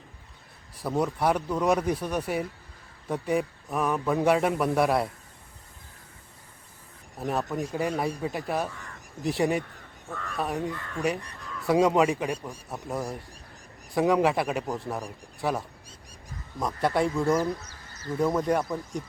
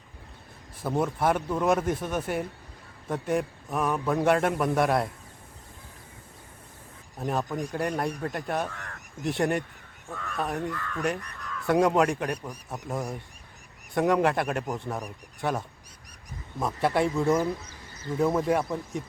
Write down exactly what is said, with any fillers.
समोर फार दूरवर दिसत असेल तर ते बन गार्डन बंधारा आहे आणि आपण इकडे नाईक बेटाच्या दिशेने आणि पुढे संगमवाडीकडे पो आपलं संगम घाटाकडे पोहोचणार आहोत. चला, मागच्या काही व्हिडिओ व्हिडिओमध्ये आपण इत